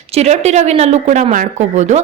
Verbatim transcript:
ಚಿರೋಟಿ ರವೆನಲ್ಲೂ ಕೂಡ ಮಾಡ್ಕೋಬಹುದು.